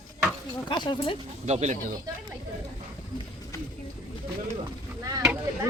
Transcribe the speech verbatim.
কাঁসার প্লেট দাও, প্লেট দাও।